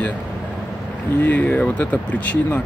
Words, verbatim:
И вот эта причина,